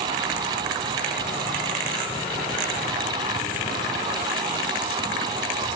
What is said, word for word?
(no speech)